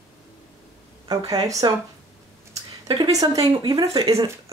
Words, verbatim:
Okay, so there could be something, even if there isn't